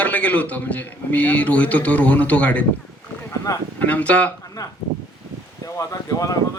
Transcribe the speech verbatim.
गेलो होतो, म्हणजे मी रोहित होतो, रोहन होतो गाडीत, आणि आमचा